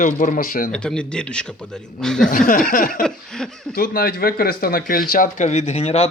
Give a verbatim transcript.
Бормашину. Це мені дідусь подарив. Да. Тут навіть використана крильчатка від генератора.